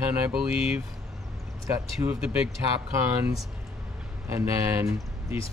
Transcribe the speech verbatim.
ten, I believe. It's got two of the big Tapcons, and then these